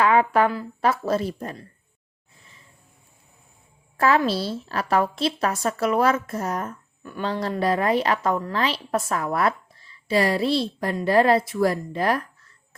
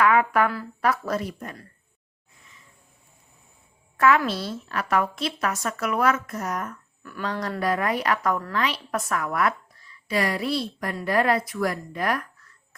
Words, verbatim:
ta'atan taqriban. Kami atau kita sekeluarga mengendarai atau naik pesawat dari Bandara Juanda